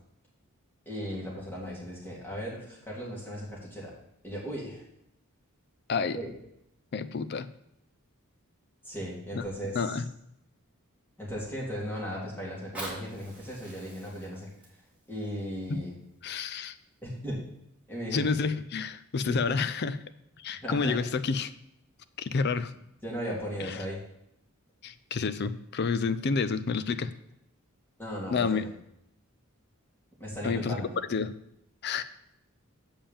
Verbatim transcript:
Y la profesora me dice, dice que, a ver, Carlos, muéstrame esa cartuchera. Y yo, uy, Ay, ok. qué puta. Sí, y No, no. entonces, entonces, ¿qué? Entonces, no, nada, pues baila, se me cayó la gente, me dijo, ¿qué es eso? Y yo le dije, no, pues ya no sé. Y, y me Yo no dijo, sé. Usted sabrá cómo llegó esto aquí. Qué, qué raro. yo no había ponido eso ahí. ¿Qué es eso? Profe, ¿usted entiende eso? ¿Me lo explica? No, no, No, a pues mí, me están a mí me pasa algo inculpando. parecido.